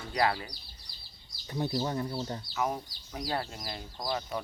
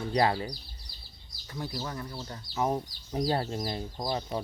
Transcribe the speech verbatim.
มันยากเลยทำไมถึงว่างั้นครับคุณตาเอาไม่ยากยังไงเพราะว่าตอน